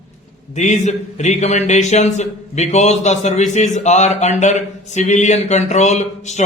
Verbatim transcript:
These recommendations, because the services are under civilian control,